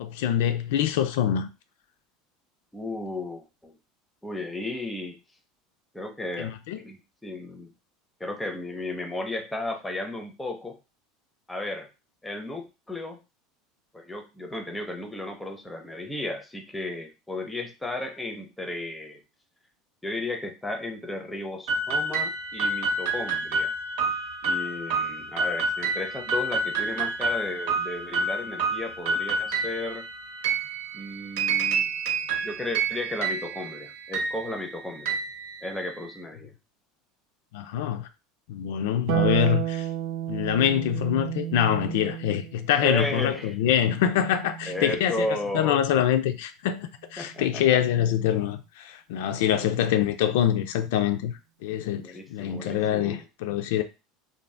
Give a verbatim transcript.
opción D, lisosoma. Uh, uy, ahí creo que, sí, creo que mi, mi memoria está fallando un poco. A ver, el núcleo, pues yo, yo tengo entendido que el núcleo no produce la energía, así que podría estar entre, yo diría que está entre ribosoma y mitocondria. Y a ver, si entre esas dos la que tiene más cara de, de brindar energía podría ser, mmm, yo creería que la mitocondria, escojo la mitocondria, es la que produce energía. Ajá, bueno, a ver... Lamento informarte. No, mentira. Eh, estás en lo correcto. Bien. Te quería hacer asustar, no solamente. Te quería hacer asustar, no. No, si lo aceptaste en mitocondria, exactamente. Es el, la encargada de producir